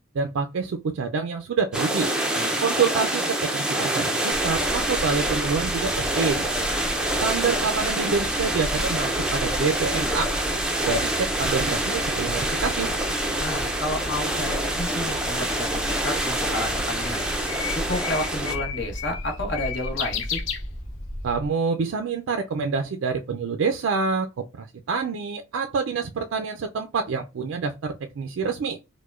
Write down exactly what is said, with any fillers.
dan pakai suku cadang yang sudah teruji. Konsultasi ke teknisi kesehatan saat masuk lalu perluan juga penting. Standar keamanan Indonesia biasanya mengacu pada B P I A dan cek standarisasi seperti sertifikasi. Nah, kalau mau cari referensi untuk sertifikat untuk alat pertanian, cukup lewat penjualan desa atau ada jalur lain sih? Kamu bisa minta rekomendasi dari penyuluh desa, koperasi tani, atau dinas pertanian setempat yang punya daftar teknisi resmi.